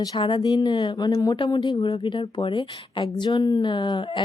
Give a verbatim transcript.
সারাদিন মানে মোটামুটি ঘোরাফেরার পরে একজন